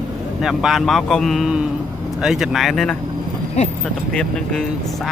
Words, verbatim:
nè bàn máu công ấy chật này thế này thật tập hiệp nên cứ